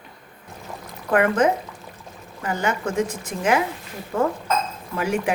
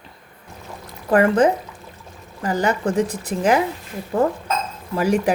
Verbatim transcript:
குழம்பு நல்லா கொதிச்சிச்சுங்க. இப்போது மல்லித்தழை